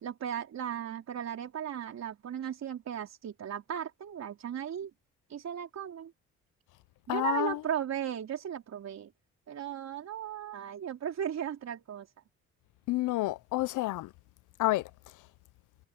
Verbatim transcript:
Los peda- la, pero la arepa la, la ponen así en pedacitos, la parten, la echan ahí y se la comen. Yo una vez lo Ah, probé, yo sí la probé, pero no, ay, yo prefería otra cosa. no, o sea, a ver.